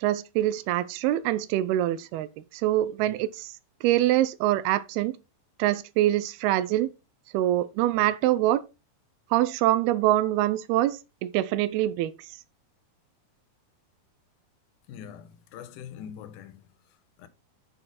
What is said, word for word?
trust feels natural and stable also, I think. So when it's careless or absent, trust feels fragile. So no matter what, how strong the bond once was, it definitely breaks. Yeah, trust is important.